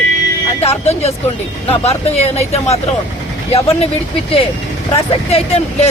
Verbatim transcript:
అంటే అర్థం చేసుకోండి. నా భర్త ఏనైతే మాత్రం ఎవరిని విడిపించే ప్రసక్తి అయితే లేదు.